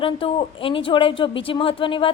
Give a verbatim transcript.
પરંતુ એની જોડે જો બીજી મહત્ત્વની વાત